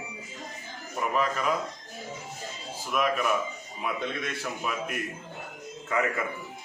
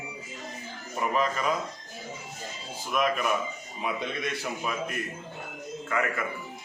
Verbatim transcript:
ప్రభాకర సుధాకర మా తెలుగుదేశం పార్టీ కార్యకర్తలు.